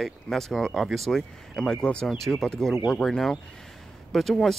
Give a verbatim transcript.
mask on, obviously, and my gloves on too. About to go to work right now. But I just want to